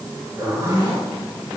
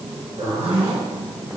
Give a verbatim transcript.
(no speech)